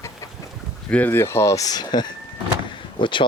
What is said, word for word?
verdiği has. O çal